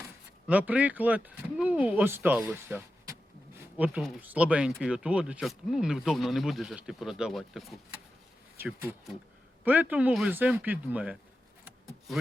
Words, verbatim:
Наприклад, ну, осталося. От слабенький отводочок, ну, невдовно не будеш ж ти продавати таку чепуху. Тому веземо під мед.